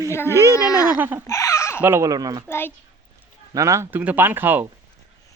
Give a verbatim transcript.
বলো বলো নানা নানা তুমি তো পান খাও